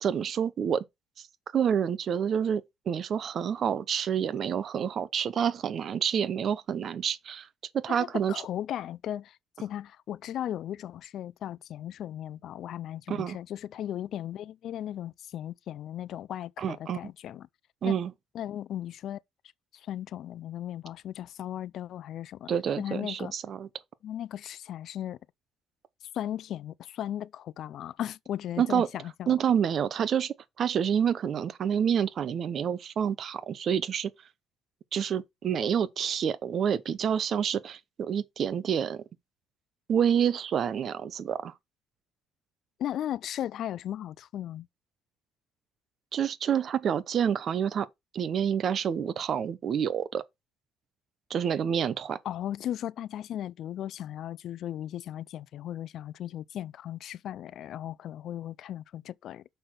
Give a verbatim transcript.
怎么说，我个人觉得就是你说很好吃也没有很好吃，但很难吃也没有很难吃，就是它它的可能口感跟其他我知道有一种是叫碱水面包，我还蛮喜欢吃嗯的，就是它有一点微微的那种咸咸的那种外壳的嗯嗯感觉嘛。那嗯，那你你说酸种的那个面包是不是叫 sourdough 还是什么？对对那它对，是 那个 sourdough。那那个吃起来是酸甜酸的口感吗？我只能这么那倒那想象了。倒没有，它就是它只是因为可能它那个面团里面没有放糖，所以就是就是没有甜味，比较像是有一点点微酸那样子吧。那那吃了它有什么好处呢？就是就是它比较健康，因为它里面应该是无糖无油的，就是那个面团。哦，就是说大家现在比如说想要，就是说有一些想要减肥或者想要追求健康吃饭的人，然后可能会会看到说这个